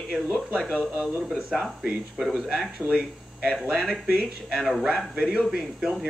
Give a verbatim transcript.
It looked like a, a little bit of South Beach, but it was actually Atlantic Beach and a rap video being filmed here.